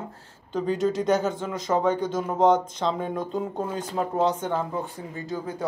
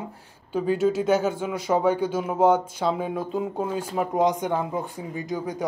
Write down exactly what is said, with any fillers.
তো ভিডিওটি দেখার জন্য সবাইকে ধন্যবাদ। সামনে নতুন কোনো স্মার্ট ওয়াচের আনবক্সিং ভিডিও পেতে